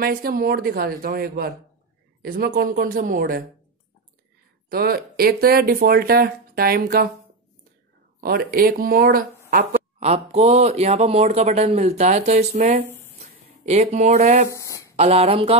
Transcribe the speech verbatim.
मैं इसके मोड दिखा देता हूँ एक बार, इसमें कौन कौन से मोड है। तो एक तो ये डिफॉल्ट है टाइम का, और एक मोड आपको आपको यहाँ पर मोड का बटन मिलता है। तो इसमें एक मोड है अलार्म का,